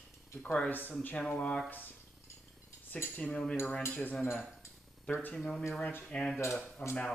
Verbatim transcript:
requires some channel locks, sixteen millimeter wrenches, and a thirteen millimeter wrench, and a, a mallet.